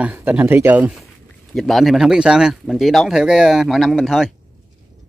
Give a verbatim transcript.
tình hình thị trường dịch bệnh thì mình không biết sao ha, mình chỉ đón theo cái mọi năm của mình thôi.